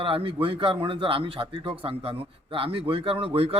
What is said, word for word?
आम्ही गोंयकार म्हणून जर आम्ही छाती ठोक सांगता न्हू तर आम्ही गोंयकार म्हणून गोंयकार